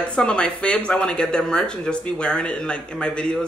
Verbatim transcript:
Some of my faves, I want to get their merch and just be wearing it in like in my videos